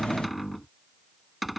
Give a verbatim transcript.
(no speech)